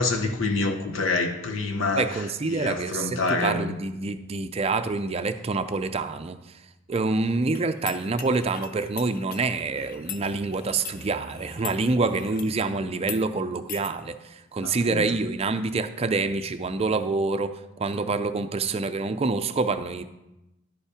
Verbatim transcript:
cosa di cui mi occuperei prima Beh, di considera che se tu affrontare parli un... di, di- di teatro in dialetto napoletano, ehm, in realtà il napoletano per noi non è una lingua da studiare, è una lingua che noi usiamo a livello colloquiale. Considera io Appunto. in ambiti accademici, quando lavoro, quando parlo con persone che non conosco, parlo in